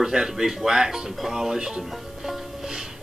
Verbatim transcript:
Have to be waxed and polished and